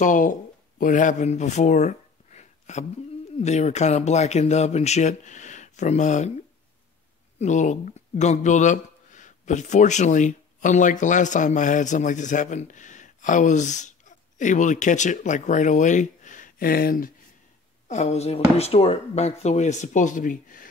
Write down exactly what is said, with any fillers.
saw what happened before. Uh, they were kind of blackened up and shit from uh, a little gunk buildup. But fortunately, unlike the last time I had something like this happen, I was able to catch it like right away, and I was able to restore it back to the way it's supposed to be.